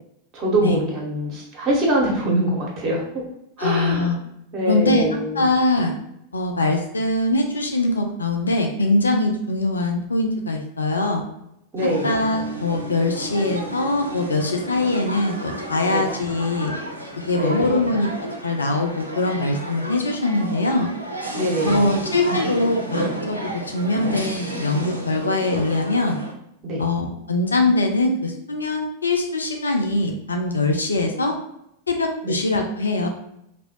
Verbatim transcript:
저도 네. 모르게 한 시 한 시간을 보는 것 같아요. 아. 그런데 네. 아까 어 말씀해 주신 것 가운데 굉장히 중요한 포인트가 있어요. 네. 아까 뭐 몇 시에서 뭐 몇 시 사이에는 또 자야지 그게 뭐 네네. 호르몬이 더 잘 나오고 그런 말씀을 해 주셨는데요. 네네. 어 실제로 과학적으로 증명된 연구 결과에 의하면 네. 어 권장되는 그 수면 필수 시간이 밤 열 시에서 새벽 두 네. 시라고 해요.